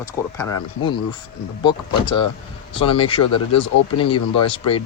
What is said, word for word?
It's called a panoramic moonroof in the book, but uh, just want to make sure that it is opening, even though I sprayed